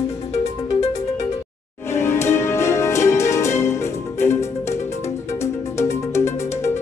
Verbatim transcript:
(no speech)